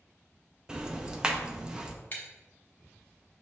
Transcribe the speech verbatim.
(no speech)